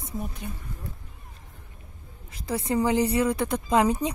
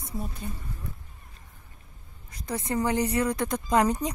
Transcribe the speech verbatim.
Смотрим, что символизирует этот памятник.